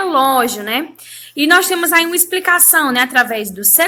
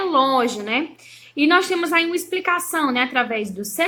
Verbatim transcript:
relógio, né? E nós temos aí uma explicação, né, através do